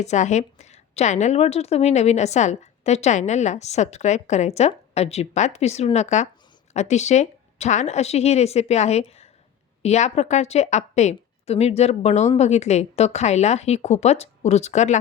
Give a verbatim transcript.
करायचं आहे. चॅनलवर जर तुम्ही नवीन असाल तर चॅनलला सबस्क्राईब करायचं अजिबात विसरू नका. अतिशय छान अशी ही रेसिपी आहे. या प्रकारचे आप्पे तुम्ही जर बनवून बघितले तर खायला ही खूपच रुचकर लागते.